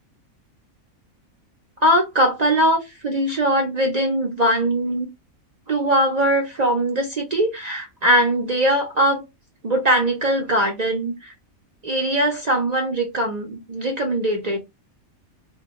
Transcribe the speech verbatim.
A couple of resort within one two hour from the city, and there a botanical garden area someone recom- recommended.